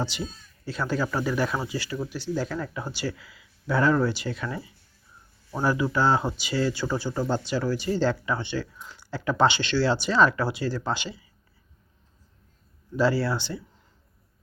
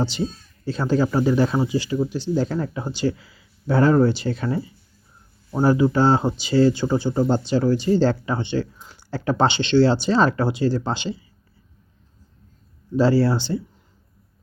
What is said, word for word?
আছে, এখান থেকে আপনাদের দেখানোর চেষ্টা করতেছি। দেখেন একটা হচ্ছে ভেড়া রয়েছে এখানে, ওনার দুটা হচ্ছে ছোট ছোট বাচ্চা রয়েছে। একটা হচ্ছে একটা পাশে শুয়ে আছে আর একটা হচ্ছে এই যে পাশে দাঁড়িয়ে আছে।